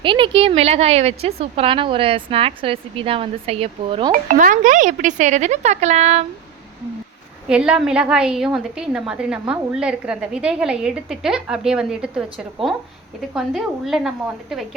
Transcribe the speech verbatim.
இன்றைக்கி மிளகாயை வச்சு சூப்பரான ஒரு ஸ்நாக்ஸ் ரெசிபி தான் வந்து செய்ய போகிறோம். வாங்க எப்படி செய்கிறதுன்னு பார்க்கலாம். எல்லா மிளகாயையும் வந்துட்டு இந்த மாதிரி நம்ம உள்ளே இருக்கிற அந்த விதைகளை எடுத்துட்டு அப்படியே வந்து எடுத்து வச்சுருக்கோம். இதுக்கு வந்து உள்ளே நம்ம வந்துட்டு வைக்க